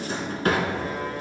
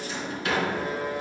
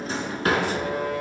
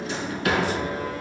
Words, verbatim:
(no speech)